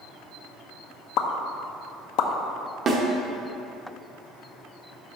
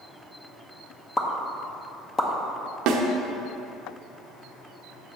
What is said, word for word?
(no speech)